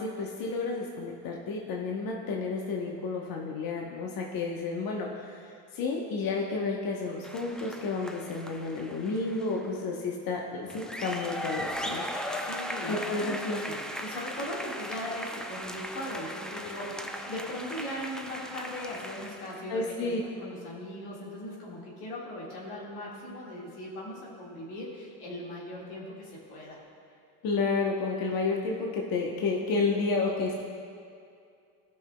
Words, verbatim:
pues sí logras desconectarte y también mantener este vínculo familiar, ¿no? O sea, que dicen, bueno, sí, y ya hay que ver qué hacemos juntos, qué vamos a hacer mañana el domingo, o cosas así, está, sí, está muy padre, ¿no? Y sobre todo porque ya vamos a poner un cuadro, de pronto ya en una tarde hacer espacio Ay, de sí, con los amigos, entonces como que quiero aprovecharlo al máximo de decir, vamos a convivir el mayor tiempo que se pueda. claro, como que el mayor tiempo que te, que, que el día, ok,